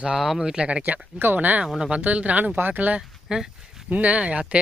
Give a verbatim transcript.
சாம வீட்டில் கிடைக்கான். எங்கே போனேன்? உன்னை வந்ததுலேருந்து நானும் பார்க்கல. என்ன யாத்தே